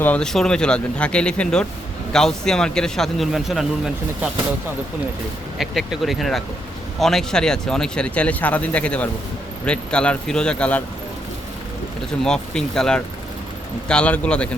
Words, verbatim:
তো আমাদের শোরুমে চলে আসবেন, ঢাকা এলিফ্যান্ট রোড গাউসিয়া মার্কেটের সাথে নূর ম্যানশন, আর নূর ম্যানশনের চারতলা হচ্ছে আমাদের পূর্ণিমা শাড়ি। একটা একটা করে এখানে রাখো, অনেক শাড়ি আছে, অনেক শাড়ি চাইলে সারাদিন দেখাতে পারবো। রেড কালার, ফিরোজা কালার, এটা হচ্ছে মফ পিঙ্ক কালার, কালারগুলো দেখেন